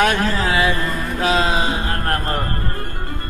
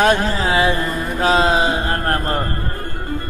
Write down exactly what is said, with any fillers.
Amen.